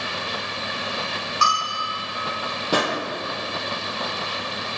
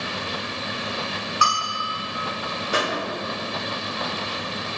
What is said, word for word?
(no speech)